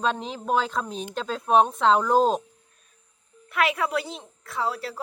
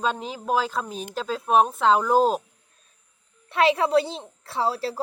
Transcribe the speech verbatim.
วันนี้บอยขมิ้นจะไปฟ้องสาวโลกไทยเขาบ่ยิ่งเขาจะ